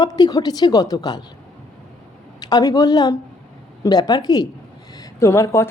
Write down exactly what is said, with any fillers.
সবটি ঘটেছে গতকাল। আমি বললাম, ব্যাপার কি? তোমার কথা